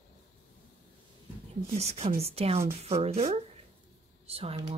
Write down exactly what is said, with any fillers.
And this comes down further, so I want